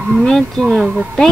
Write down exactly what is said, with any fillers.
Imagine everything.